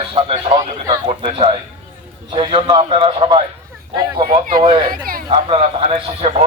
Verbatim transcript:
সাথে সহযোগিতা করতে চাই। সেই জন্য আপনারা সবাই ঐক্যবদ্ধ হয়ে আপনারা ধানের শীষে